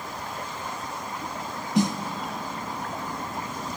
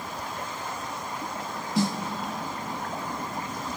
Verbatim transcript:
(no speech)